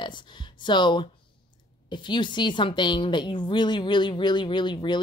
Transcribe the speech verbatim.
this. So if you see something that you really, really, really, really, really